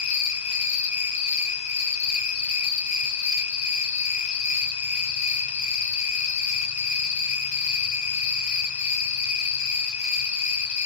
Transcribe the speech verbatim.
(no speech)